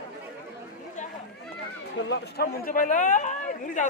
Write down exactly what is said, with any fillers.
저 문제 발라. 우리 자.